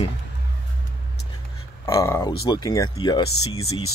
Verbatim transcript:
Uh, I was looking at the uh, C Z